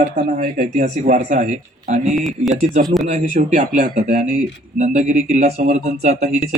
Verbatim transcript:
अर्थानं हा एक ऐतिहासिक वारसा आहे आणि याची जपणूक हे शेवटी आपल्या हातात आहे. आणि नंदगिरी किल्ला संवर्धनचं आता ही